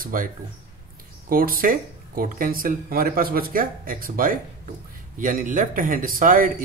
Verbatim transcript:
by two, coat से coat cancel, हमारे पास बच गया एक्स बाय टू, यानी लेफ्ट हैंड साइड